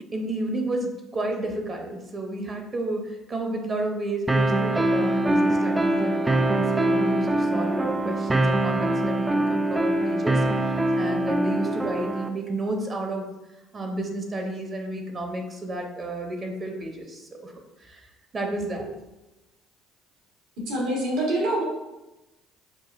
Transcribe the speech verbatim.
in evening was quite difficult. So we had to come up with a lot of ways. We used to uh, use studies and accounts, and we used to solve a lot of questions and comments that we can co- cover pages. And then they used to write and make notes out of um, business studies and economics so that uh, they can fill pages. So that was that. It's amazing. But you know,